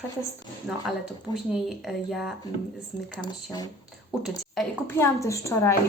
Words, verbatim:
Przetestuję. No, ale to później ja zmykam się uczyć. Kupiłam też wczoraj